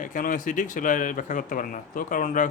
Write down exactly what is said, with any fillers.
কেন অ্যাসিডিক সেটা ব্যাখ্যা করতে পারে না। তো কার্বন ডাই